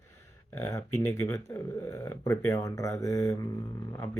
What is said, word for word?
பின்னுக்கு ப்ரிப்பேர் பண்ணுறது, அப்படி